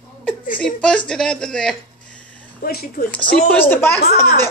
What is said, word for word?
She pushed it under there. What she pushed? She oh, pushed the box, the box under there.